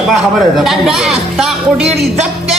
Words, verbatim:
خبره ده دا تا کو ډیر عزت